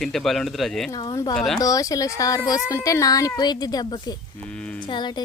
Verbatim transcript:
తింటే బాగుంటుంది రాజే. అవును బాబు, దోశలు చారు పోసుకుంటే నానిపోయిద్ది దెబ్బకి. చాలా